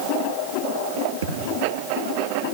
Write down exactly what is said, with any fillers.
(no speech)